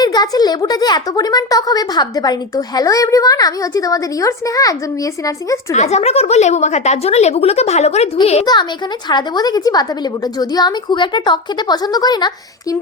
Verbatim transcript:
গাছের লেবুটা যে এত পরিমাণ টক হবে ভাবতে পারিনি। তো হ্যালো এভরিওয়ান, আমি হচ্ছি তোমাদের ইয়োর স্নেহা, একজন বিএসসি নার্সিং এর স্টুডেন্ট। আজ আমরা করব লেবু মাখা। তার জন্য লেবুগুলোকে ভালো করে ধুয়ে তো আমি এখানে ছাড়াতে বসে গেছি বাতাবি লেবুটা। যদিও আমি খুব একটা টক খেতে পছন্দ করি না, কিন্তু